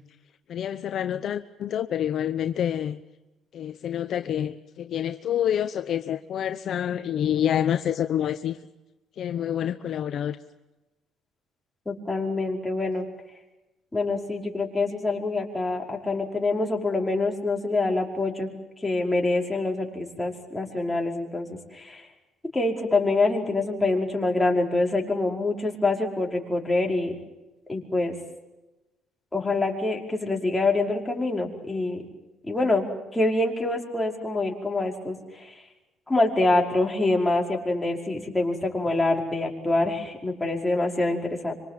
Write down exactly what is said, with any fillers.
María Becerra no tanto, pero igualmente eh, se nota que, que tiene estudios o que se esfuerza y, y además eso, como decís, tiene muy buenos colaboradores. Totalmente, bueno. Bueno, sí, yo creo que eso es algo que acá, acá no tenemos, o por lo menos no se le da el apoyo que merecen los artistas nacionales. Entonces, y que dicho, también Argentina es un país mucho más grande, entonces hay como mucho espacio por recorrer y, y pues ojalá que, que se les siga abriendo el camino. Y, y bueno, qué bien que vos puedes como ir como a estos, como al teatro y demás y aprender si, si te gusta como el arte y actuar, me parece demasiado interesante.